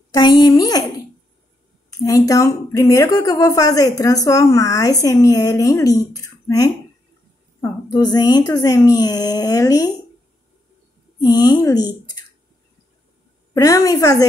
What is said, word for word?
tá em ml. Então, a primeira coisa que eu vou fazer é transformar esse ml em litro, né? Ó, duzentos mililitros em litro. Para mim fazer